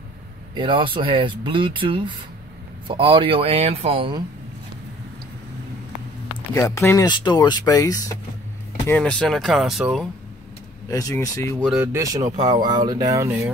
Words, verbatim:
It also has Bluetooth for audio and phone. Got plenty of storage space here in the center console, as you can see, with an additional power outlet down there.